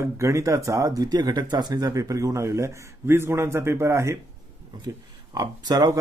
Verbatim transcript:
गणिताचा द्वितीय घटक चाचणीचा पेपर घेऊन आलेलो आहे. वीस गुणांचा पेपर आहे. ओके, सराव